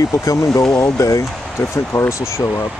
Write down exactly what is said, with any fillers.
People come and go all day. Different cars will show up.